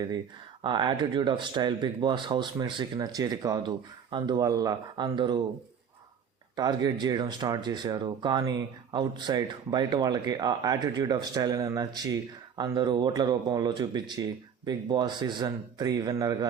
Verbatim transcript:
ఇది ఆ attitude of style big boss హౌస్మేట్స్కి నచ్చేది కాదు. అందువల్ల అందరూ టార్గెట్ చేయడం స్టార్ట్ చేశారు. కానీ అవుట్ సైడ్ బయట వాళ్ళకి ఆ యాటిట్యూడ్ ఆఫ్ స్టైల్ అనేది నచ్చి అందరూ ఓట్ల రూపంలో చూపించి బిగ్ బాస్ సీజన్ త్రీ విన్నర్గా